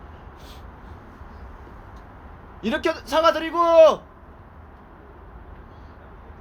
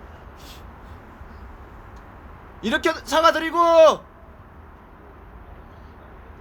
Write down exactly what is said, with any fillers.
이렇게 사과드리고